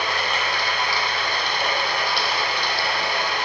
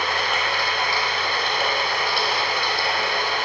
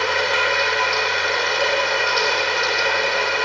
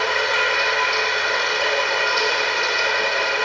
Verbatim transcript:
(no speech)